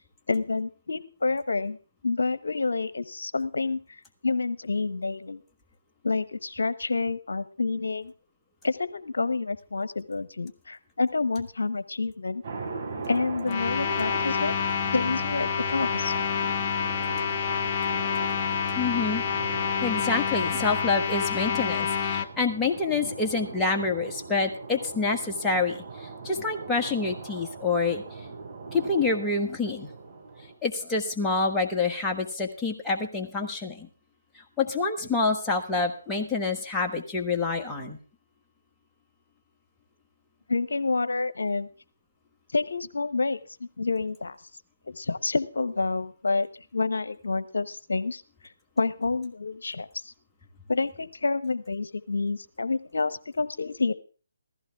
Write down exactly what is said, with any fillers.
and can keep forever. But really, it's something you maintain daily, like stretching or cleaning. It's an ongoing responsibility, not a one time achievement. And the more you practice it, the easier it becomes. Mm-hmm. Exactly. Self love is maintenance. And maintenance isn't glamorous, but it's necessary. Just like brushing your teeth or keeping your room clean. It's the small, regular habits that keep everything functioning. What's one small self love maintenance habit you rely on? Drinking water and taking small breaks during tasks. It's so simple though, but when I ignore those things, my whole mood shifts. When I take care of my basic needs, everything else becomes easier.